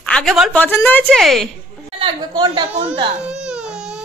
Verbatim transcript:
আগে বল পছন্দ হয়েছে? লাগবে কোনটা কোনটা?